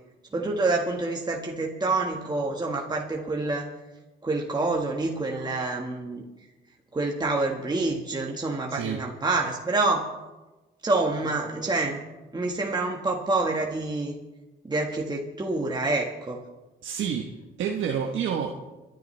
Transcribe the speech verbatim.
soprattutto dal punto di vista architettonico, insomma, a parte quel, quel coso lì, quel, ehm, quel Tower Bridge, insomma, Sì. Buckingham Palace, però, insomma, cioè, mi sembra un po' povera di, di architettura, ecco. Sì, è vero, io